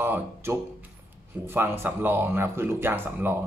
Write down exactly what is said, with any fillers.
ก็จุ๊บหูฟังสำรองนะครับคือลูกยางสำรอง